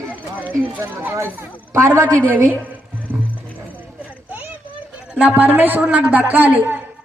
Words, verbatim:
పార్వతీదేవి, నా పరమేశ్వరుడు నాకు దక్కాలి,